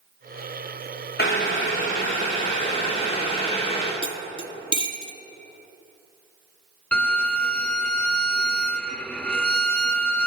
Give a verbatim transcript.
(no speech)